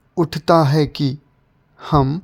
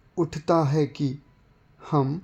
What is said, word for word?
उठता है कि हम